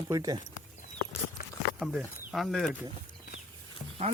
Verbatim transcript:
போயிட்டு அப்படியே ஆன்லேயே இருக்குது.